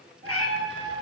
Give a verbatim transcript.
(no speech)